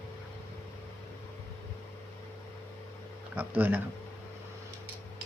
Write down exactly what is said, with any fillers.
กลับด้วยนะครับ